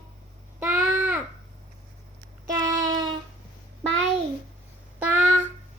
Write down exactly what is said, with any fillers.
ca, kè, bay, ca,